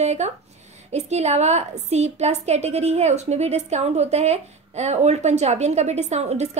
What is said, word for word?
जाएगा। इसके अलावा सी प्लस कैटेगरी है, उसमें भी डिस्काउंट होता है। ओल्ड पंजाबियन का भी डिस्काउंट डिस्काउंट